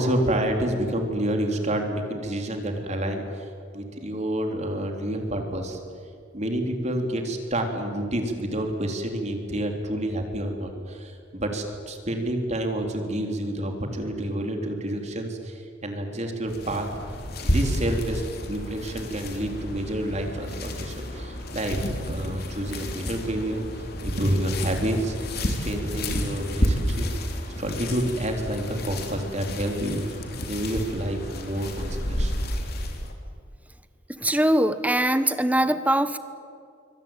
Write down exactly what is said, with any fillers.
Your priorities become clear, you start making decisions that align with your uh, real purpose. Many people get stuck in routines without questioning if they are truly happy or not. But s- spending time also gives you the opportunity to evaluate your directions and adjust your path. This self reflection can lead to major life transformation, like uh, choosing a better career, improving your habits, strengthening your relationship. Solitude acts like a compass that helps you live life more consequential. True, and another powerful